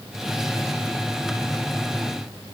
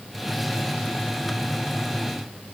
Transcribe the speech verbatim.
(no speech)